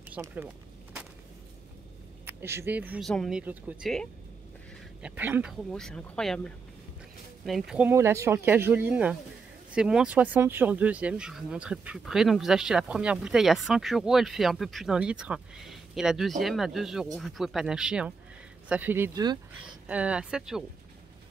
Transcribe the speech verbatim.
tout simplement. Je vais vous emmener de l'autre côté. Il y a plein de promos, c'est incroyable. On a une promo là sur le cajoline. C'est moins soixante sur le deuxième. Je vais vous montrer de plus près. Donc vous achetez la première bouteille à cinq euros. Elle fait un peu plus d'un litre. Et la deuxième à deux euros. Vous pouvez panacher. Hein. Ça fait les deux euh, à sept euros.